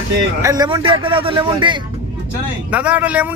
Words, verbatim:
lemon tea একটা দাও তো, লেমন টি দাদা, একটা লেমন